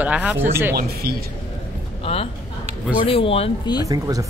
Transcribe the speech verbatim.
But I have to say, forty-one feet. Huh? forty-one feet? I think it was a